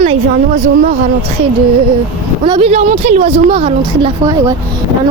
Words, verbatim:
On a vu un oiseau mort à l'entrée de... On a oublié de leur montrer l'oiseau mort à l'entrée de la forêt, ouais. Un